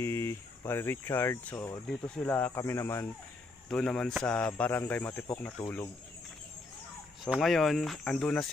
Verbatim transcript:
Pare Richard. So dito sila, kami naman doon naman sa Barangay Matipok natulog. So ngayon andun na